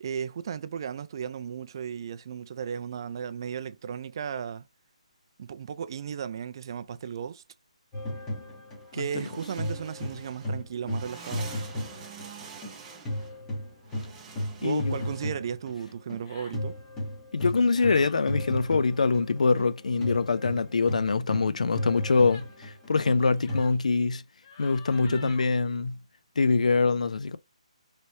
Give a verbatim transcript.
Eh, justamente porque ando estudiando mucho y haciendo muchas tareas, una banda medio electrónica, un, po- un poco indie también, que se llama Pastel Ghost, que Pastel. justamente suena así música más tranquila, más relajada. ¿Vos Y cuál considerarías tu, tu género favorito? Y yo consideraría también mi género favorito algún tipo de rock indie, rock alternativo, también me gusta mucho. Me gusta mucho, por ejemplo, Arctic Monkeys, me gusta mucho Ujú. también T V Girl, no sé si